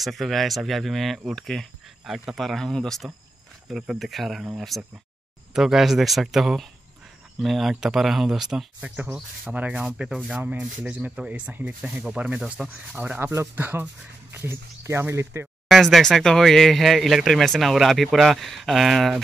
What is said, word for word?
सबको गाइस अभी अभी मैं उठ के आग तपा रहा हूँ दोस्तों, रुको दिखा रहा हूँ आप सबको। तो गाइस देख सकते हो मैं आग तपा रहा हूँ दोस्तों। सकते हो हमारा गांव पे तो गांव में विलेज में तो ऐसा ही लिखते हैं गोबर में दोस्तों, और आप लोग तो क्या में लिखते हो। गाइस देख सकते हो ये है इलेक्ट्रिक मशीन, और अभी पूरा